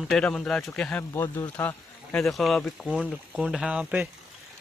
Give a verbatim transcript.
टेढ़ा मंदिर आ चुके हैं, बहुत दूर था। ये देखो अभी कुंड कुंड है यहाँ पे।